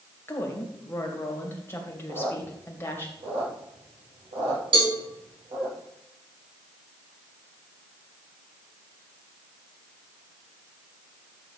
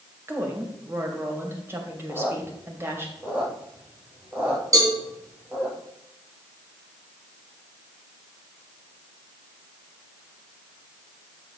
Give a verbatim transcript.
"Going?" roared Roland, jumping to his feet and dashing